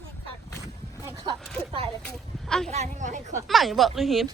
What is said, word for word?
ให้ขวักคือตายเลยกูกระดานให้มาให้ขวักใหม่บอกเลยหิน